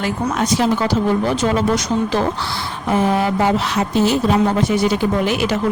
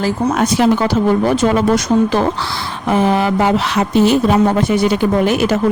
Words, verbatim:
আসসালামাইকুম। আজকে আমি কথা বলবো জলবসন্ত বা হাতি গ্রাম্য ভাষায় যেটাকে বলে, এটা হলো